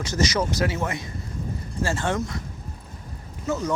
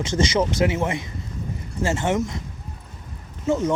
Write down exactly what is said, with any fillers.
To the shops anyway, and then home. Not long.